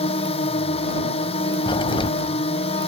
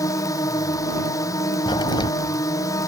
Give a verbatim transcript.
(no speech)